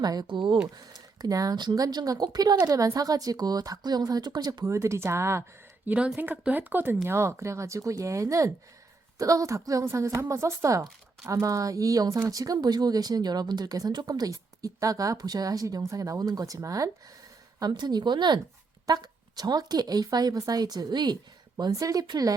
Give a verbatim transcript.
말고 그냥 중간중간 꼭 필요한 애들만 사가지고 다꾸 영상을 조금씩 보여드리자 이런 생각도 했거든요. 그래가지고 얘는 뜯어서 다꾸 영상에서 한번 썼어요. 아마 이 영상을 지금 보시고 계시는 여러분들께서는 조금 더 있, 있다가 보셔야 하실 영상에 나오는 거지만 아무튼 이거는 딱 정확히 에이 파이브 사이즈의 먼슬리 플랫